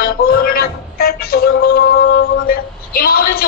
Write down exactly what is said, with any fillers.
पूर्ण तत्पूर्ण. ही माऊलीची